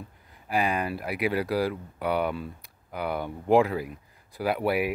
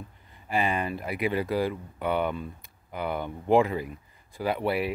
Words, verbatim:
and I give it a good um, um, watering, so that way